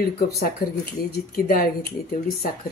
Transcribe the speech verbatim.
दीड कप साखर घेतली, जितकी डाळ घेतली तेवढीच साखर